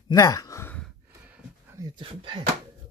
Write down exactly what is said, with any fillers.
Now, I need a different pen.